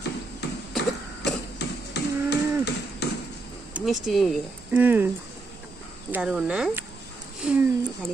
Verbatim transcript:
মিষ্টি দারুণ না? খালি